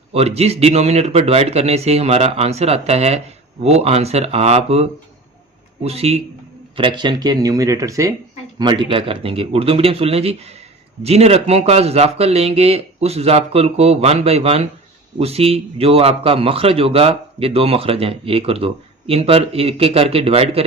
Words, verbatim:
और जिस डिनोमिनेटर पर डिवाइड करने से हमारा आंसर आता है वो आंसर आप उसी फ्रैक्शन के न्यूमरेटर से मल्टीप्लाई कर देंगे। उर्दू मीडियम सुन लें जी। जिन रकमों का ज़ाफ़कल लेंगे उस ज़ाफ़कल को वन बाई वन उसी जो आपका मखरज होगा, ये दो मखरज हैं एक और दो, इन पर एक एक करके डिवाइड करें।